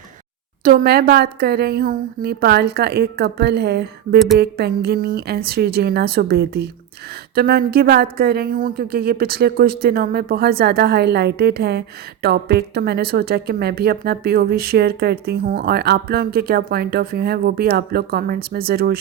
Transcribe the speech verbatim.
तो मैं बात कर रही हूँ नेपाल का एक कपल है, बिबेक पेंगिनी एंड सृजना सुवेदी। तो मैं उनकी बात कर रही हूँ क्योंकि ये पिछले कुछ दिनों में बहुत ज़्यादा हाईलाइटेड है टॉपिक। तो मैंने सोचा कि मैं भी अपना पीओवी शेयर करती हूँ और आप लोगों के क्या पॉइंट ऑफ व्यू हैं वो भी आप लोग कमेंट्स में ज़रूर